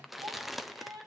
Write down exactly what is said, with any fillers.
(no speech)